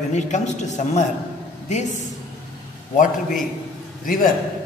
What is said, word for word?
When it comes to summer, this waterway, river